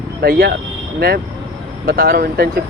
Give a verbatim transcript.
भैया मैं बता रहा हूँ इंटर्नशिप